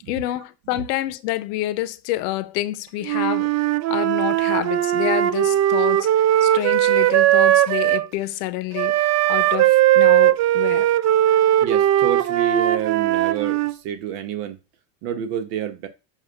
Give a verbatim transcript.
You know, sometimes that weirdest uh, things we have are not habits. They are these thoughts, strange little thoughts. They appear suddenly out of nowhere. Yes, thoughts we have never say to anyone, not because they are bad.